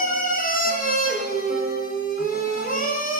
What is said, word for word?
(no speech)